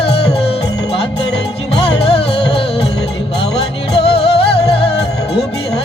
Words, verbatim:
(no speech)